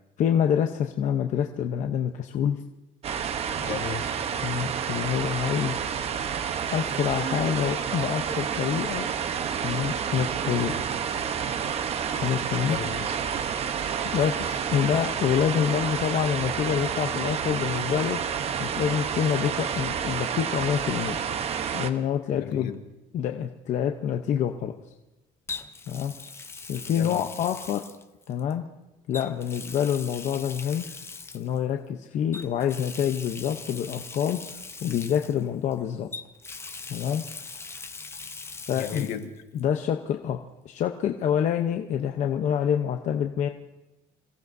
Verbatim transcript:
في مدرسة اسمها مدرسة البني آدم الكسول، اللي هو عايز أسرع حاجة بأسرع طريقة، مش مش بس ده. ولازم برضه طبعا النتيجة اللي يطلع في الآخر بالنسبة له مش لازم تكون نتيجة دقيقة مية في المية، لأن هو تلاقيت له تلاقيت نتيجة وخلاص. تمام. وفي نوع آخر تمام لا بالنسبة له الموضوع ده مهم إن هو يركز فيه وعايز نتائج بالظبط بالأرقام وبيذاكر الموضوع بالظبط. تمام. ده الشق الأول. الشق الأولاني اللي احنا بنقول عليه معتمد مية